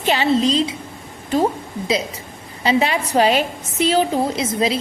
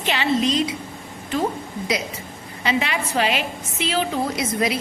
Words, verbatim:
can lead to death, and that's why C O two is very